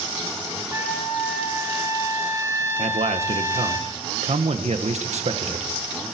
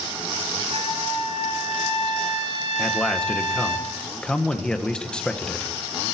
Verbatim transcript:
At last it had come, come when he had least expected it.